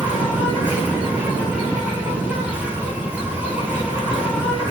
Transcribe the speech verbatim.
(no speech)